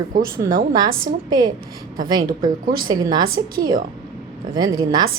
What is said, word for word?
O percurso não nasce no P, tá vendo? O percurso, ele nasce aqui, ó. Tá vendo? Ele nasce